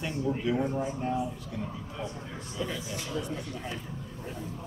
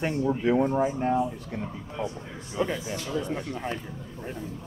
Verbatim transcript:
thing we're doing right now is going to be public. Okay, so there's nothing to hide here, right? I mean,